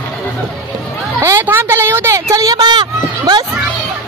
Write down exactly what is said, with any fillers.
ए थांब त्याला येऊ दे. चल ये बाळा बस.